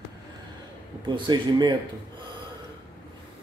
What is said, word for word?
O procedimento